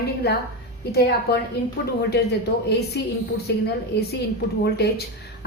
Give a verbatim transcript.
वाइंडिंगला इथे आपण input voltage देतो, AC input signal, AC input voltage